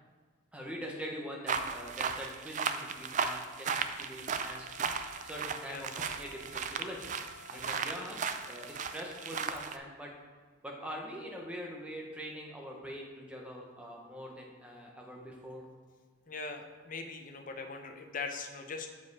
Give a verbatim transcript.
uh, read a study one that uh, that that twinned between uh, that actually has certain kind of cognitive flexibility. And then, yeah, uh, it's stressful sometimes, but but are we in a weird way training our brain to juggle uh, more than uh, ever before? Yeah, maybe, you know, but I wonder if that's, you know, just